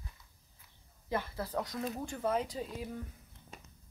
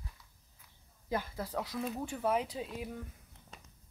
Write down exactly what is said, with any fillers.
ja, das ist auch schon eine gute Weite eben.